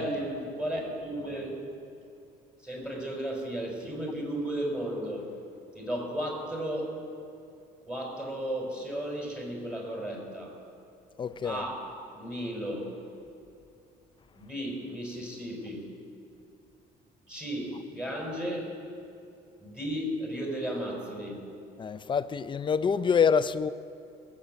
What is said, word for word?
Qual è il fiume, sempre geografia, il fiume più lungo del mondo? Ti do quattro, quattro opzioni, scegli quella corretta. Ok. A. Nilo. B. Mississippi. C. Gange. D. Rio delle Amazzoni. Eh, infatti il mio dubbio era su